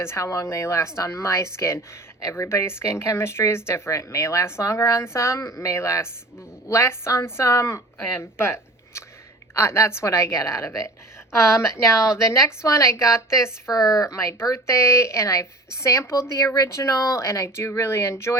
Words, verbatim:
is how long they last on my skin. Everybody's skin chemistry is different. May last longer on some, may last less on some, and but uh, that's what I get out of it. Um, now, the next one, I got this for my birthday, and I've sampled the original, and I do really enjoy